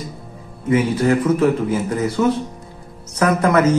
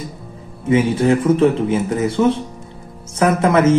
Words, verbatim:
y bendito es el fruto de tu vientre, Jesús. Santa María,